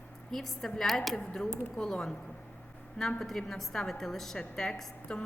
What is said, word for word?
і вставляєте в другу колонку. Нам потрібно вставити лише текст, тому